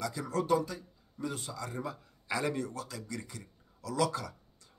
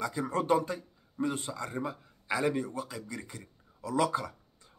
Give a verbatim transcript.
laakiin muxuu doontay miduusan arrimo caalami uga qayb geli karin oo loo kala